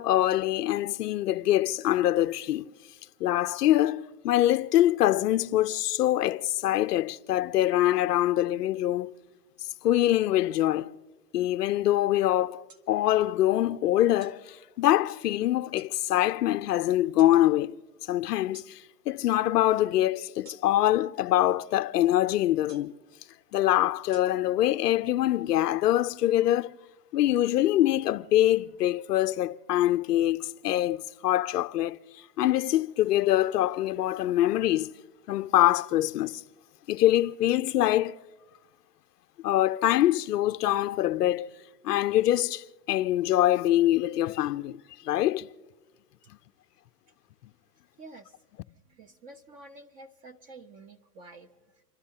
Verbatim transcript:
early and seeing the gifts under the tree. Last year, my little cousins were so excited that they ran around the living room squealing with joy. Even though we have all grown older, that feeling of excitement hasn't gone away. Sometimes it's not about the gifts, it's all about the energy in the room, the laughter, and the way everyone gathers together. We usually make a big breakfast like pancakes, eggs, hot chocolate, and we sit together talking about our memories from past Christmas. It really feels like uh, time slows down for a bit and you just enjoy being with your family, right? Yes, Christmas morning has such a unique vibe.